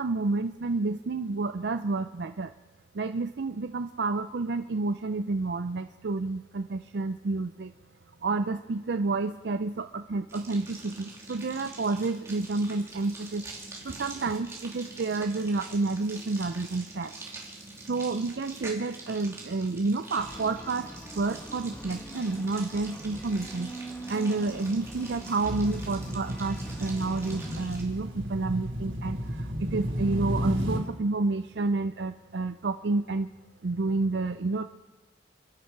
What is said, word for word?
moments when listening wo- does work better. Like listening becomes powerful when emotion is involved, like stories, confessions, music, or the speaker voice carries the authen- authenticity. So there are pauses, rhythms, and emphasis. So sometimes it is paired with ra- imagination rather than facts. So we can say that uh, uh, you know po- podcasts work for reflection, not dense information. And uh, we see that how many podcasts uh, nowadays uh, you know people are making, and it is uh, you know a source of information and uh, uh, talking and doing the you know